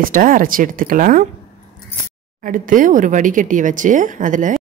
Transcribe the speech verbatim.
பேஸ்ட்டாக அரைச்சி எடுத்துக்கலாம். அடுத்து ஒரு வடிகட்டியை வச்சு அதில்